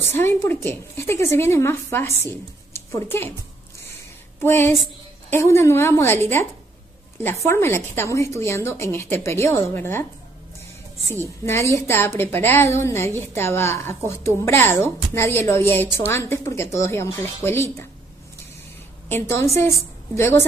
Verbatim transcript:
¿Saben por qué? Este que se viene es más fácil. ¿Por qué? Pues es una nueva modalidad, la forma en la que estamos estudiando en este periodo, ¿verdad? Sí, nadie estaba preparado, nadie estaba acostumbrado, nadie lo había hecho antes porque todos íbamos a la escuelita. Entonces, luego se